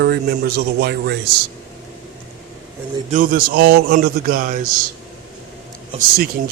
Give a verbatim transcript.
members of the white race. And they do this all under the guise of seeking